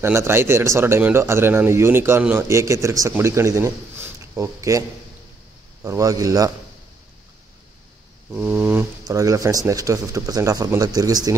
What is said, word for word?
ನನ್ನ ಹತ್ರ ಆಯ್ತು ಎರಡು ಸಾವಿರ ಡೈಮಂಡು, ಆದರೆ ನಾನು ಯೂನಿಕಾರ್ನ್ ಏಕೆ ತಿರುಗ್ಸಕ್ಕೆ ಮಡಿಕೊಂಡಿದ್ದೀನಿ. ಓಕೆ, ಪರವಾಗಿಲ್ಲ ಪರವಾಗಿಲ್ಲ friends. Next fifty percent offer ಬಂದಾಗ ತಿರುಗಿಸ್ತೀನಿ.